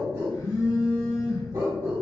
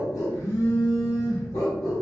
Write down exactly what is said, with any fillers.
(no speech)